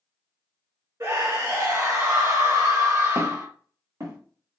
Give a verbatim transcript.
(no speech)